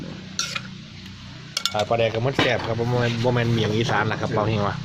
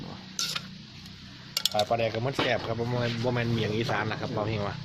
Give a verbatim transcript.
ปลาแดกกับมันแซ่บครับบ่แม่นบ่แม่นเมียงอีสานล่ะครับเปล่าเฮงวะ